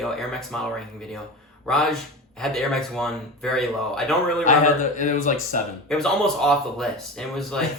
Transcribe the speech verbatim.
Air Max model ranking video. Raj had the Air Max one very low. I don't really remember. I had the, it was like seven. It was almost off the list. It was like